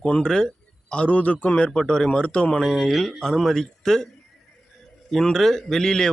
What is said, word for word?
கொன்று அறுபதுக்கும் மேற்பட்டோரை மருத்துவமனையில் அனுமதித்து இன்று வெளியிலே